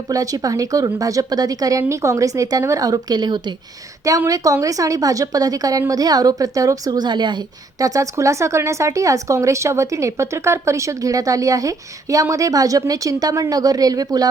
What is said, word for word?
पुलाची पाहणी करून भाजप पदाधिकाऱ्यांनी काँग्रेस नेत्यांवर आरोप केले होते। त्यामुळे काँग्रेस आणि भाजप पदाधिकाऱ्यांमध्ये आरोप प्रत्यारोप सुरू झाले आहे। त्याचाच खुलासा करण्यासाठी आज काँग्रेसच्या वतीने पत्रकार परिषद घेण्यात आली आहे। यामध्ये भाजपने चिंतामण नगर रेल्वे पुला